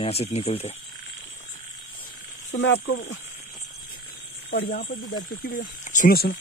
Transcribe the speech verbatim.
यहाँ से निकलते। तो मैं आपको और यहाँ पर भी बैठ चुकी भैया। सुनो सुनो